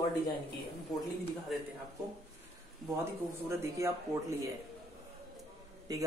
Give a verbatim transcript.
और डिजाइन की है। हम पोटली भी दिखा देते हैं आपको, बहुत ही खूबसूरत। देखिए आप पोटली है,